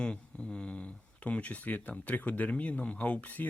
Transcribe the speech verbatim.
в тому числі там триходерміном, гаупсином.